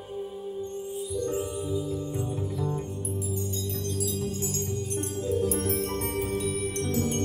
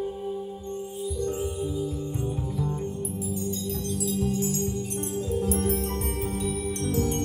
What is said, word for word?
(no speech)